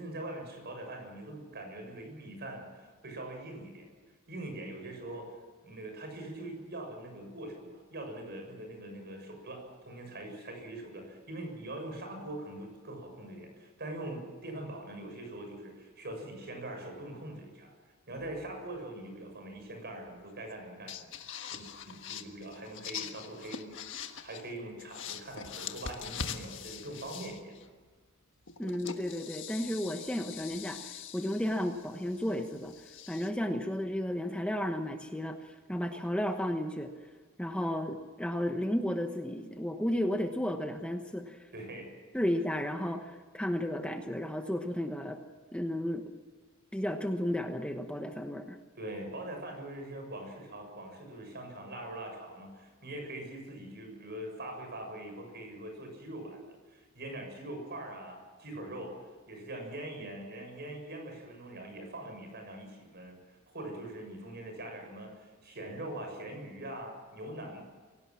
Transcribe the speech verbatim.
你在外面吃煲仔饭，你会感觉这个米饭会稍微硬一点，硬一点。有些时候，那个它其实就要的那个过程，要的那个那个那个那个手段，中间采采取一些手段。因为你要用砂锅可能就更好控制一点，但是用电饭煲呢，有些时候就是需要自己掀盖，手动控制一下。你要在砂锅的时候，你就比较方便，一掀盖上就该干什么干，就就比较还能可以到时候可以还可以铲子看手把型那种，这更方便一点。嗯，对对对，但是我现有条件下，我就用电饭煲先做一次吧。反正像你说的这个原材料呢买齐了，然后把调料放进去，然后然后灵活的自己，我估计我得做个两三次，试一下，然后看看这个感觉，然后做出那个能比较正宗点的这个煲仔饭味儿。对，煲仔饭就是这些广式肠，广式就是香肠、腊肉、腊肠，你也可以去自己去，比如发挥发挥，以后可以说做鸡肉版的，腌点鸡肉块啊。鸡腿肉也是这样腌一腌，腌腌腌个十分钟，然后也放在米饭上一起焖，或者就是你中间再加点什么咸肉啊、咸鱼啊、牛腩，